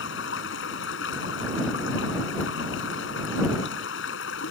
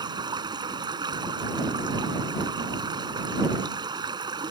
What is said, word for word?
(no speech)